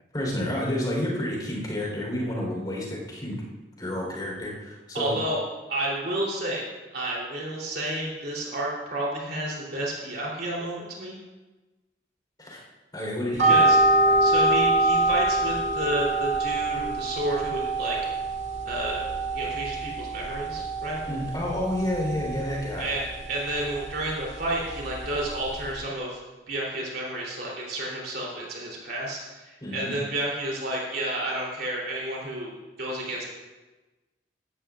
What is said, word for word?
Personally, I just like, you're a pretty cute character. We wanna w waste a cute girl character, so Although, I will say I will say this arc probably has the best Byakuya moment to me. Okay, what did he Because do? so he he fights with the the dude with the sword who would, like, uh, you know, changes people's memories, right? Mm, oh oh, yeah, yeah, yeah, that guy. And and then during the fight, he, like, does alter some of Byakuya's memories to, like, insert himself into his past, and then Mhm. Byakuya is like, "Yeah, I don't care. Anyone who goes against"